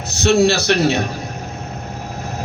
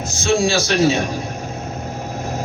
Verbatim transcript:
शून्य शून्य